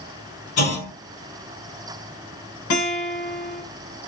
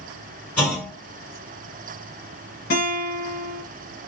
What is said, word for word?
(no speech)